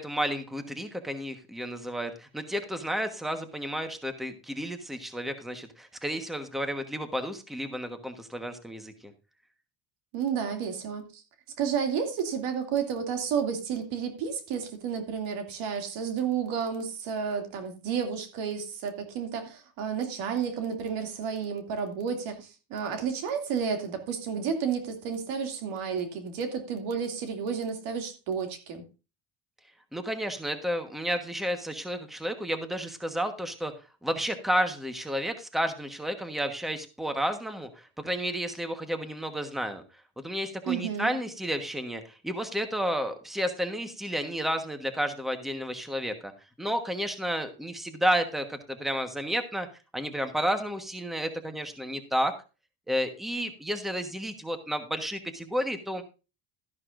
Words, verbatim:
эту маленькую три, как они их ее называют. Но те, кто знают, сразу понимают, что это кириллица, и человек, значит, скорее всего, разговаривает либо по-русски, либо на каком-то славянском языке. Ну да, весело. Скажи, а есть у тебя какой-то вот особый стиль переписки, если ты, например, общаешься с другом, с, э, там, с девушкой, с каким-то а, начальником, например, своим по работе? А, Отличается ли это, допустим, где-то не, ты, ты не ставишь смайлики, где-то ты более серьезен и ставишь точки? Ну, конечно, это у меня отличается от человека к человеку. Я бы даже сказал то, что вообще каждый человек, с каждым человеком я общаюсь по-разному, по крайней мере, если я его хотя бы немного знаю. Вот у меня есть такой Мгм. нейтральный стиль общения, и после этого все остальные стили, они разные для каждого отдельного человека. Но, конечно, не всегда это как-то прямо заметно, они прям по-разному сильные, это, конечно, не так. Э, И если разделить вот на большие категории, то